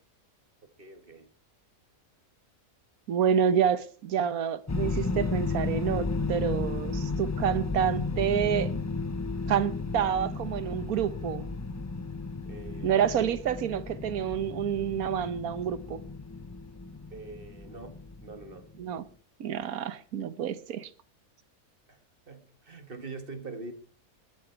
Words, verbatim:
Ok, ok. Bueno, ya, ya me hiciste pensar en otros. Su cantante cantaba como en un grupo. No era Eh, solista, sino que tenía un- una banda, un grupo. eh, no, no, no, no. No, ay, no puede ser. Creo que ya estoy perdido.